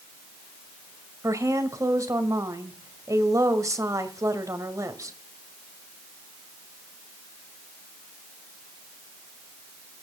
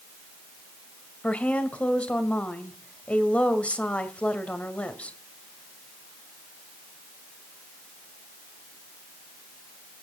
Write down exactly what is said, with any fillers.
Her hand closed on mine. A low sigh fluttered on her lips.